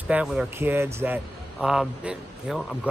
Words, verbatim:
spent with our kids that, um, you know, I'm glad.